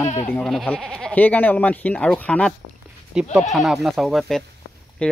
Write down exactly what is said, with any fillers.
ব্ৰিডিঙৰ কাৰণে ভাল সেইকাৰণে অলপমান ক্ষীণ আৰু খানাত টিপটপ খানা আপোনাৰ চাব পাৰে পেট